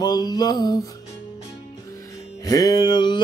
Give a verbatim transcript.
love and